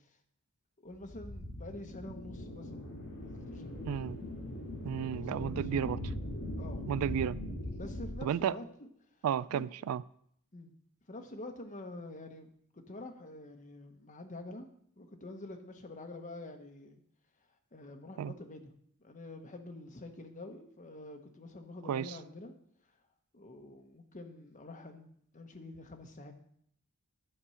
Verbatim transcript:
قول مثلا بقالي سنة ونص مثلا بنزل الجيم. امم امم لا، سنة مدة ونص. كبيرة برضه. اه. مدة كبيرة. بس في طب نفس انت. الوقت اه، كنت. كمل اه. مم. في نفس الوقت ما يعني كنت بلعب ح- يعني ما عندي عجلة، وكنت بنزل اتمشى بالعجلة بقى يعني. آه، بروح حلو. مناطق بعيدة. انا بحب السايكلينج قوي، فكنت مثلا باخد عربية كويس. عندنا، وممكن اروح أم- امشي بيه خمس ساعات.